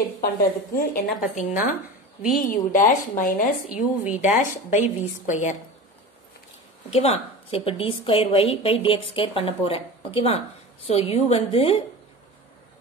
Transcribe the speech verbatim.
பண்றதுக்கு என்ன பாத்தீங்கன்னா vu dash minus uv dash by v square. ஓகேவா? சோ இப்போ d square y by dx square பண்ண போறேன். ஓகேவா? சோ u வந்து